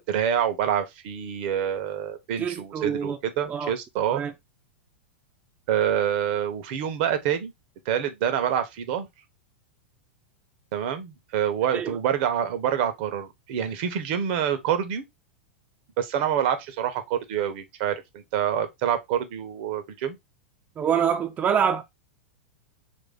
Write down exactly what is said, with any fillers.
دراع وبلعب فيه آه، بنش جزء وصدر و... وكده اه تشيست اه تمام. آه، وفي يوم بقى تاني التالت ده انا بلعب فيه ظهر. تمام. آه، و- ايوه وبرجع برجع اكرر يعني في في الجيم آه، كارديو. بس انا ما بلعبش صراحة كارديو قوي. مش عارف انت بتلعب كارديو في الجيم؟ هو انا كنت بلعب